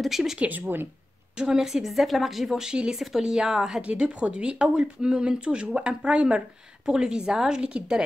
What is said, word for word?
داكشي باش كيعجبوني. جو ريميرسي بزاف لا مارك جيفونشي اللي صيفطوا ليا هاد لي دو برودوي. اول منتوج هو ان برايمر بور لو فيزاج اللي كيدار